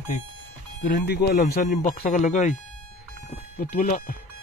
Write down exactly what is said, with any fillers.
Eh, pero hindi ko alam saan yung baksa kalagay. Ba't wala?